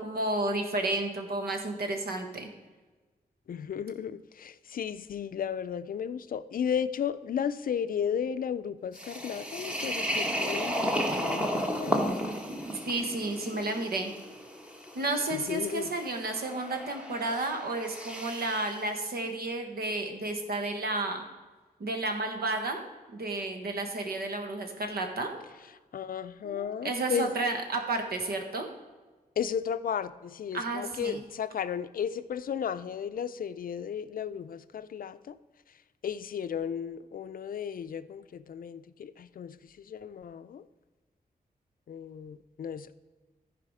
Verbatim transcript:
como diferente, un poco más interesante. Sí, sí, la verdad que me gustó. Y de hecho, la serie de la Bruja Escarlata, ¿te la llegaste a ver? Sí, sí, sí me la miré. No sé si es que salió una segunda temporada o es como la, la serie de, de esta de la, de la malvada, de, de la serie de la Bruja Escarlata. Ajá, Esa es pues otra aparte, ¿cierto? es otra parte, sí, es Ah, como que sí. sacaron ese personaje de la serie de La Bruja Escarlata e hicieron uno de ella concretamente, que, ay, ¿cómo es que se llamaba? Mm, no es.